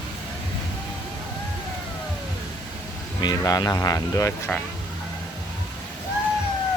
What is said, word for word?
มีร้านอาหารด้วยค่ะ